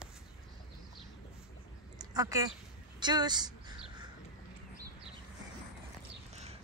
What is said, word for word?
Okay, choose.